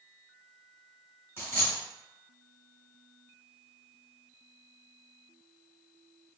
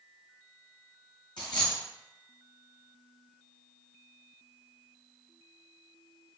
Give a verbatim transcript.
(no speech)